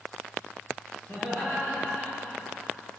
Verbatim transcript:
(no speech)